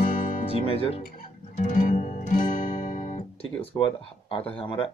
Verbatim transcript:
जी major, ठीक है। उसके बाद आता है हमारा